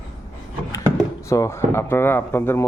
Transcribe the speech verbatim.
so আপনারা আপনাদের